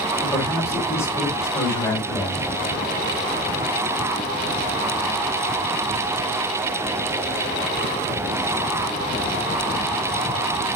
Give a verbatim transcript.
or perhaps a peaceful photograph wall.